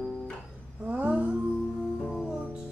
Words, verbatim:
(no speech)